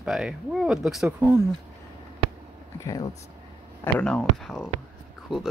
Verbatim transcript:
by. Whoa, it looks so cool. Okay, let's, I don't know how cool this